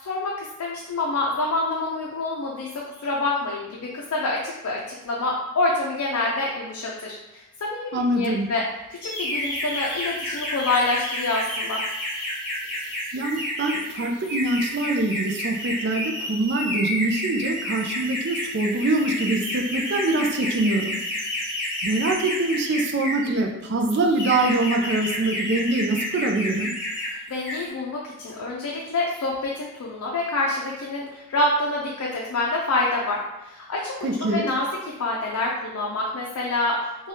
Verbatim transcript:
Sormak istemiştim ama zamanlamam uygun olmadıysa kusura bakmayın gibi kısa ve açık bir açıklama ortamı genelde yumuşatır. Samimi bir niyet Anladım. ve küçük bir gülümseme iletişimi kolaylaştırıyor aslında. Yani ben farklı inançlarla ilgili sohbetlerde konular derinleşince karşımdakini sorguluyormuş gibi hissetmekten biraz çekiniyorum. Merak ettiğim bir şey sormak ile fazla müdahil olmak arasındaki dengeyi nasıl kurabilirim? Dengeyi bulmak için öncelikle sohbetin tonuna ve karşıdakinin rahatlığına dikkat etmende fayda var. Açık uçlu ve Peki. nazik ifadeler kullanmak mesela